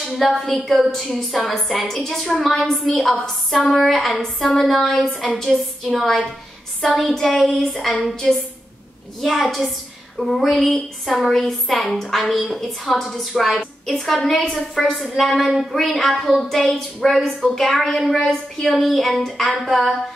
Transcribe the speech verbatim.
lovely go-to summer scent. It just reminds me of summer and summer nights and just, you know, like sunny days and just, yeah, just really summery scent. I mean, it's hard to describe. It's got notes of frosted lemon, green apple, date, rose, Bulgarian rose, peony and amber.